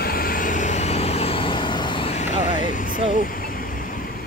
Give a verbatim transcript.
Alright, so